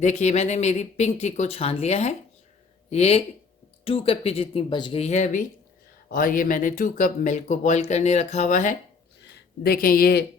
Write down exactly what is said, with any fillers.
देखिए मैंने मेरी पिंक टी को छान लिया है। ये टू कप की जितनी बच गई है अभी, और ये मैंने टू कप मिल्क को बॉईल करने रखा हुआ है। देखें ये